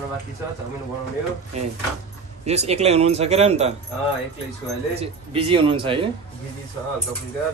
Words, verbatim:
बाकी छ चाउमिन बनाउने हो ए यस एक्लै हुनुहुन्छ के र नि त अ एक्लै छु अहिले बिजी हुनुहुन्छ है बिजी छ हल्का फुल्का